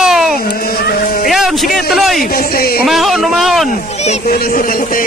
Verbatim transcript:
Ayan, sige, tuloy. Umahon, umahon.